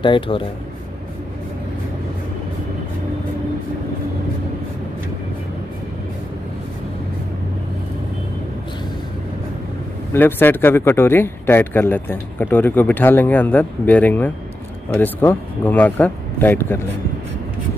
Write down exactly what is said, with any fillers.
Tight हो रहा है। लेफ्ट साइड का भी कटोरी टाइट कर लेते हैं। कटोरी को बिठा लेंगे अंदर बेयरिंग में और इसको घुमाकर टाइट कर लेंगे।